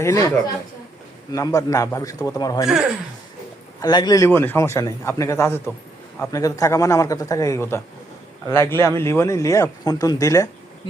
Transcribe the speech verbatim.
Number না, ভাবির সাথে কথা আমার হয়নি, লাগলে লিব নি, সমস্যা নেই। আপনার কাছে আছে তো, আপনার কাছে থাকা মানে আমার কাছে থাকা এই কথা। লাগলে আমি লিব নি, লিয়ে ফোন টোন দিলে